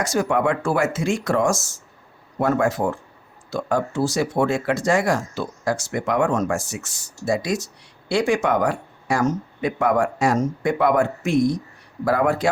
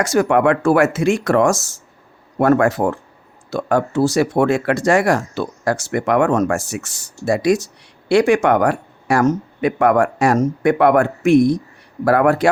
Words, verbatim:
x पे power two by three cross one by four, तो अब टू से फोर एक कट जाएगा तो एक्स पे power one by six, that is a पे पावर एम पे पावर एन पे पावर पी बराबर क्या